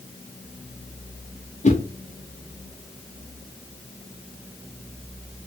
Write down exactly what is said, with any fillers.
(no speech)